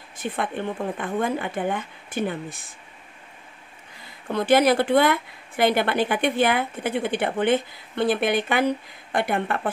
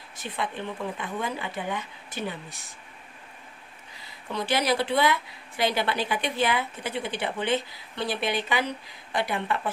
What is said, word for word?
sifat ilmu pengetahuan adalah dinamis. Kemudian yang kedua, selain dampak negatif ya, kita juga tidak boleh menyepelekan dampak positif